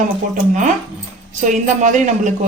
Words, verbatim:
நம்ம போட்டோம்னா ஸோ இந்த மாதிரி நம்மளுக்கு